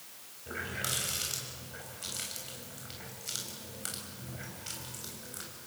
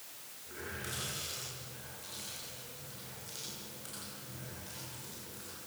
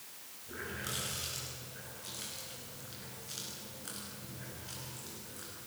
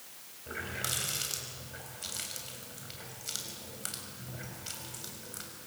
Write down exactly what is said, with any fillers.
(no speech)